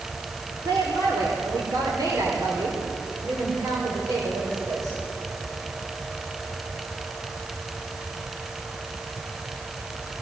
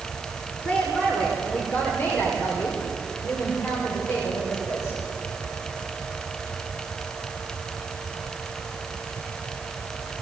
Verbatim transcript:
Play it my way. We've got it made, I tell you. Newman pounded the table with his fist.